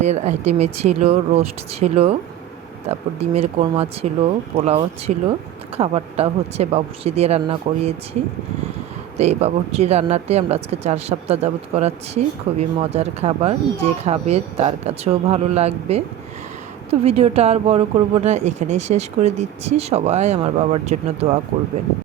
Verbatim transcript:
রাতের আইটেমে ছিল রোস্ট ছিল, তারপর ডিমের কোরমা ছিল, পোলাও ছিল। খাবারটা হচ্ছে বাবুর্চি দিয়ে রান্না করিয়েছি। তো এই বাবুর্চির রান্নাটি আমরা আজকে চার সপ্তাহ যাবত করাচ্ছি। খুবই মজার খাবার, যে খাবে তার কাছেও ভালো লাগবে। তো ভিডিওটা আর বড় করব না, এখানেই শেষ করে দিচ্ছি। সবাই আমার বাবার জন্য দোয়া করবেন।